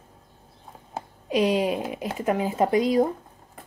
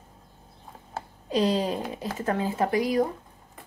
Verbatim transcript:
Eh, este también está pedido.